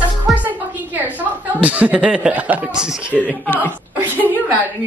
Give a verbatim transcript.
Of course I fucking care. Stop filming. I'm just kidding. Oh. Can you imagine?